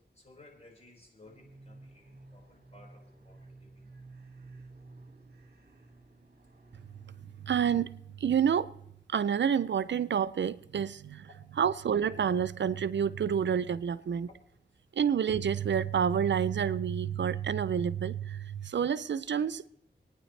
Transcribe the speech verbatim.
Solar energy is slowly becoming a common part of modern living. And you know, another important topic is how solar panels contribute to rural development. In villages where power lines are weak or unavailable, solar systems